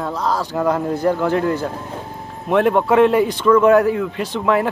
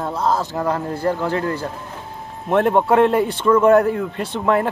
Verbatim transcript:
last गाँदा खाने रहेछ यार गजडी रहेछ मैले भर्खरै स्क्रोल गराए फेसबुकमा हैन